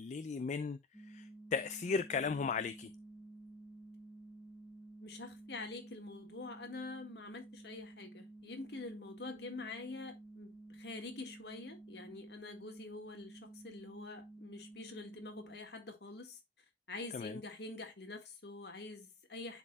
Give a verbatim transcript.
قللي من تأثير كلامهم عليكِ. مش هاخفي عليك الموضوع أنا ما عملتش أي حاجة، يمكن الموضوع جه معايا م خارجي شوية، يعني أنا جوزي هو الشخص اللي هو مش بيشغل دماغه بأي حد خالص، عايز تمام. ينجح، ينجح لنفسه، عايز أي ح